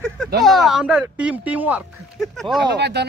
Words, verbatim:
আমরা team team work.